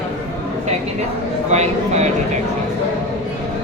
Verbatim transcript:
Second is wildfire detection.